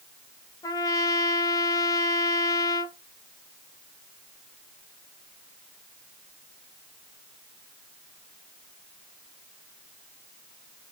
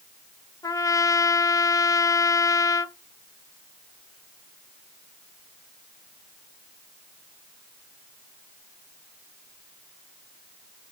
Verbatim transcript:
(no speech)